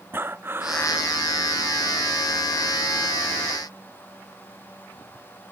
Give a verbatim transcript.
(no speech)